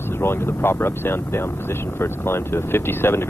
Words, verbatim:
This is rolling to the proper up, down, down position for its climb to fifty-seven degrees.